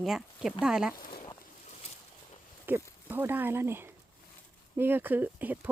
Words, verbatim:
เงี้ยเก็บได้แล้วเก็บพอได้แล้วเนี่ยนี่ก็คือเห็ด